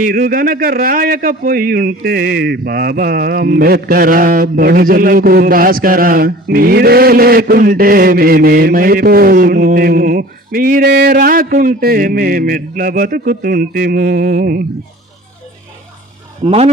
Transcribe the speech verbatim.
మీరు గనక రాయకపోయుంటే బాబా అంబేద్కర్ బడుజులకు భాస్కర మీరే లేకుంటే మేమేమైపోతుంటేము మీరే రాకుంటే మేమెట్లా బతుకుతుంటేము మన